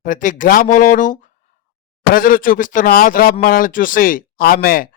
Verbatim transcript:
ప్రతి గ్రామంలోనూ ప్రజలు చూపిస్తున్న ఆదరాభిమానాలను చూసి ఆమె